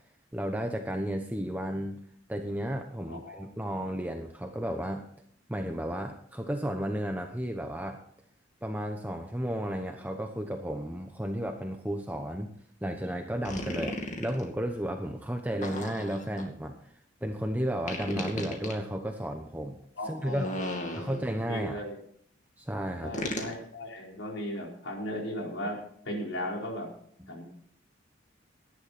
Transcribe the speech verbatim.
เราได้จากการเรียนสี่วันแต่ทีเนี้ยผมลองเรียนเขาก็แบบว่าหมายถึงแบบว่าเขาก็สอนวันเนือนนะพี่แบบว่าประมาณสองชั่วโมงอะไรเงี้ยเขาก็คุยกับผมคนที่แบบเป็นครูสอนหลังจากนั้นก็ดำกันเลยอะแล้วผมก็รู้สึกว่าผมเข้าใจอะไรง่ายแล้วแฟนผมอะเป็นคนที่แบบว่าดำน้ำอยู่แล้วด้วยเขาก็สอนผมซึ่งมันก็เข้าใจง่ายอ่ะดีเลยใช่ครับใช่ใช่ก็มีแบบพาร์ทเนอร์ที่แบบว่าเป็นอยู่แล้วแล้วก็แบบกัน